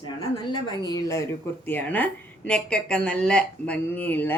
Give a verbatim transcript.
നല്ല ഭംഗിയുള്ള ഒരു കുർത്തിയാണ്. നെക്കൊക്കെ നല്ല ഭംഗിയുള്ള